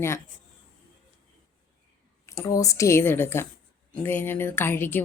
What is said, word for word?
പിന്നെ റോസ്റ്റ് ചെയ്തെടുക്കാം. ഇത് ഞാനിത് കഴുകി